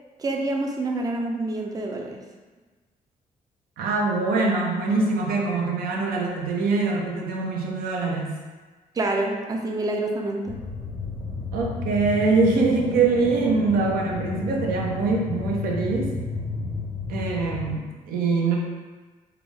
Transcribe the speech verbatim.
¿qué haríamos si nos ganáramos un millón de dólares? Ah, bueno, buenísimo, ¿qué? Como que me gano la lotería y de repente tengo un millón de dólares. Claro, así milagrosamente. Ok, qué lindo. Bueno, en principio estaría muy, muy feliz. Eh, y no-